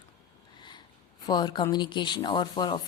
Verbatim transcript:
for communication or for